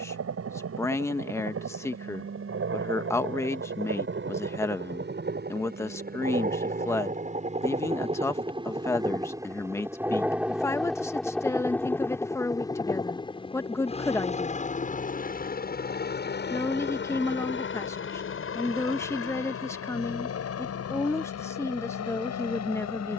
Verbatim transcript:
sprang in air to seek her, but her outraged mate was ahead of him, and with a scream she fled, leaving a tuft of feathers in her mate's beak. If I were to sit still and think of it for a week together, what good could I do? Slowly he came along the passage, and though she dreaded his coming, it almost seemed as though he would never be